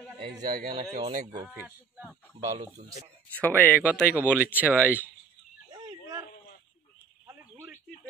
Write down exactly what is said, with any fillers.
এই জায়গা নাকি অনেক গভীর, বালু তুলছে সবাই, এ কথাই বলিচ্ছে ভাই।